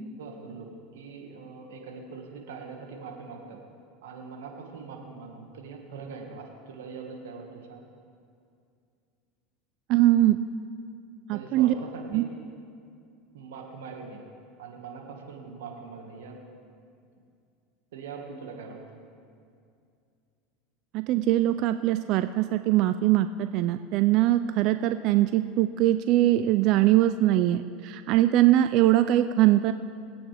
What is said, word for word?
असतं लोक, की अ, एखादी परिस्थिती टाळण्यासाठी माफी मागतात आणि मनापासून माफी मागणं. तर यात फरक आहे का? तुला याबद्दल काय वाटतं सांग? अं, म्हणजे आपण जे स्वार्थासाठी माफी मागणे आणि मनापासून माफी मागणे यात तर याबद्दल तुला काय वाटतं? आता जे लोकं आपल्या स्वार्थासाठी माफी मागतात आहे ना, त्यांना खरं तर त्यांची चुकीची जाणीवच नाहीये आणि त्यांना एवढं काही खंत